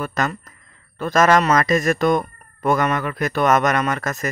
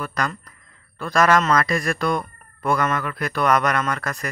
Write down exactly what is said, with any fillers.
করতাম। তো তারা মাঠে যেত, পোকামাকড় খেত, আবার আমার কাছে